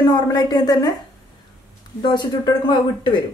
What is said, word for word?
നോർമലായിട്ട് തന്നെ ദോശ ചുട്ടെടുക്കുമ്പോൾ വിട്ട് വരും.